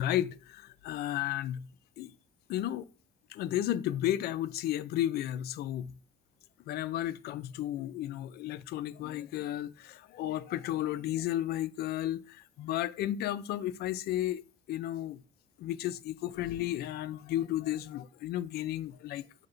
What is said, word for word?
right? And you know, there's a debate I would see everywhere. So whenever it comes to you know electronic vehicle or petrol or diesel vehicle, but in terms of, if I say, you know which is eco-friendly and due to this, you know gaining like